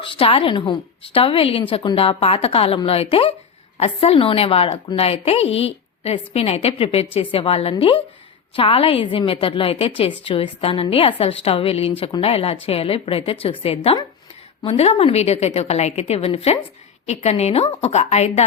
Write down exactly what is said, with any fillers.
Star and home. Stove వెలిగించకుండా పాతకాలంలో అయితే అస్సలు నూనె వాడకుండా అయితే ఈ రెసిపీని అయితే ప్రిపేర్ చేసేవాళ్ళండి. చాలా ఈజీ మెథడ్లో అయితే చేసి చూపిస్తానండి. అసలు స్టవ్ వెలిగించకుండా ఎలా చేయాలో ఇప్పుడైతే చూసేద్దాం. ముందుగా మన వీడియోకి అయితే ఒక లైక్ అయితే ఇవ్వండి ఫ్రెండ్స్. ఇక్కడ నేను ఒక ఐదు